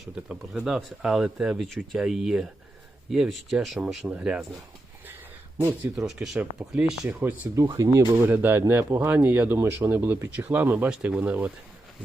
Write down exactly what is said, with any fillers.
що ти там проглядався, але те відчуття є. Є відчуття, що машина грязна. Ну, ці трошки ще похліщі, хоч ці духи ніби виглядають непогані. Я думаю, що вони були під чехлами. Бачите, як вони от